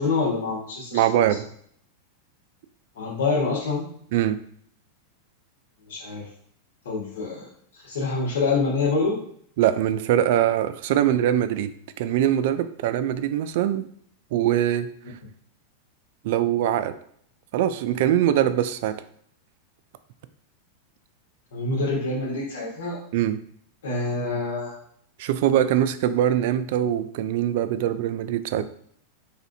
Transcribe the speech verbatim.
برشلونة ولا مع مانشستر مع سيتي بايرن. اصلا؟ مع البايرن اصلا. امم مش عارف. طب آه، خسرها من فرقة ألمانية برضو. لا، من فرقة خسرها من ريال مدريد. كان مين المدرب بتاع ريال مدريد مثلا؟ ولو عقد خلاص، كان مين المدرب بس ساعتها؟ كان مدرب ريال مدريد ساعتها. امم آه شوف هو بقى كان ماسك البايرن امتى، وكان مين بقى بيدرب ريال مدريد ساعتها؟